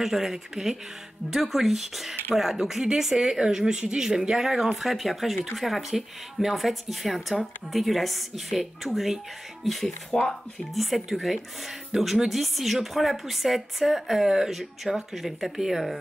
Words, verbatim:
Je dois aller récupérer deux colis. Voilà, donc l'idée c'est, euh, je me suis dit je vais me garer à grands frais puis après je vais tout faire à pied. Mais en fait il fait un temps dégueulasse, il fait tout gris, il fait froid, il fait dix-sept degrés. Donc je me dis si je prends la poussette, euh, je, tu vas voir que je vais me taper... Euh,